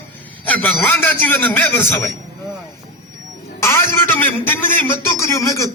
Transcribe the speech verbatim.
और भगवान का जीवन में मैं बरसावा आज बेटो मैं दिन में मतों करियो मैं